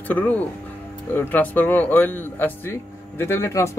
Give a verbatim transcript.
through transformer oil आसी जेते transfer